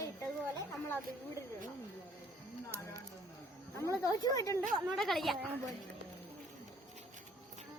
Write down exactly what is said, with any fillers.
ഇട്ടതുപോലെ നമ്മൾ അത് ഇവിടെ നമ്മൾ തോച്ചു പോയിട്ടുണ്ട്. ഒന്നുകൂടെ കളിക്കാം.